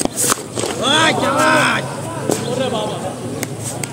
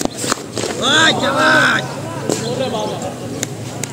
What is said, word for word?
Wah, jalan.